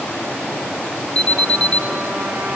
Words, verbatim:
(no speech)